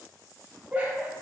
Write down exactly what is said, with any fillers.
(no speech)